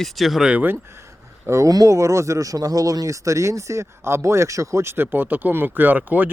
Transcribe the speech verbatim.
двісті гривень. Умова розіграшу на головній сторінці, або, якщо хочете, по такому ку ар коді